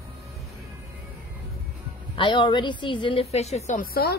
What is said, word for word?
I already seasoned the fish with some salt.